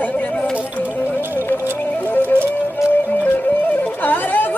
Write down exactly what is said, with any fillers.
(no speech)